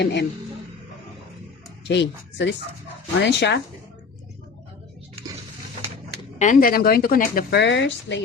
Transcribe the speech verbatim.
millimeters. Okay, so this, ano siya. And then I'm going to connect the first layer.